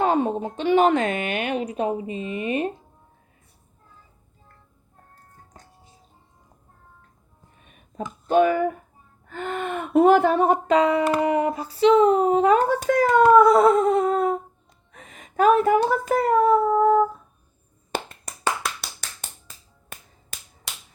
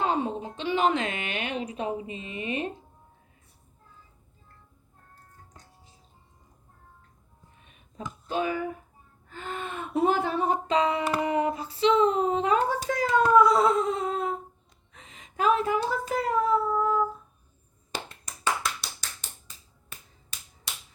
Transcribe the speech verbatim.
하나만 먹으면 끝나네, 우리 다운이. 밥벌. 우와, 다 먹었다. 박수. 다 먹었어요. 다운이 다 먹었어요.